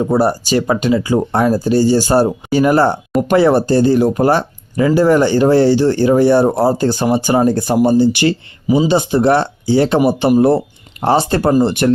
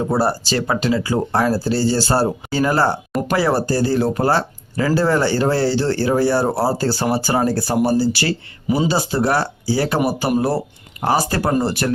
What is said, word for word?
కూడా చేపట్టినట్లు ఆయన తెలియజేశారు. ఈ నెల ముప్పైవ తేదీ లోపల రెండు వేల ఇరవై ఐదు ఇరవై ఆరు ఆర్థిక సంవత్సరానికి సంబంధించి ముందస్తుగా ఏక మొత్తంలో ఆస్తి పన్ను చెల్లి